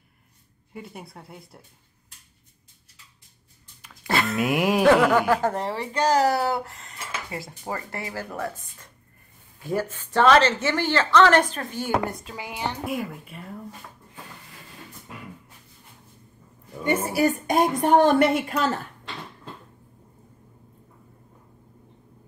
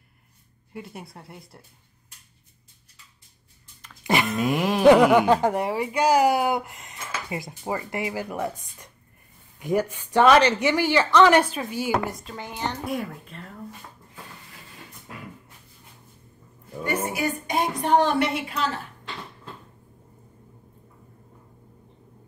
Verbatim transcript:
Who do you think's going to taste it? Me. There we go. Here's a fork, David. Let's get started. Give me your honest review, Mister Man. Here we go. Oh. This is eggs a la Mexicana.